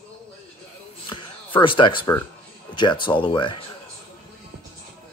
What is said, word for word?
First expert, Jets all the way.